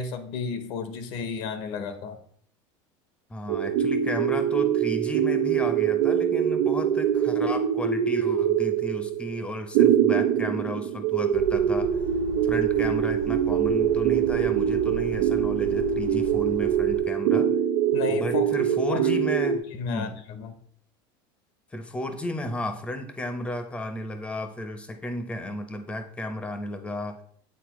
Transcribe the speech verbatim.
ये सब भी फोर जी से ही आने लगा था। हाँ, एक्चुअली कैमरा तो थ्री जी में भी आ गया था, लेकिन बहुत खराब क्वालिटी होती थी उसकी, और सिर्फ बैक कैमरा उस वक्त हुआ करता था। फ्रंट कैमरा इतना कॉमन तो नहीं था, या मुझे तो नहीं ऐसा नॉलेज है थ्री जी फोन में फ्रंट कैमरा। नहीं, बट फिर फोर फोर जी में जी में हम्म, आने लगा। फिर फोर जी में हाँ फ्रंट कैमरा का आने लगा, फिर सेकंड कै, मतलब बैक कैमरा आने लगा।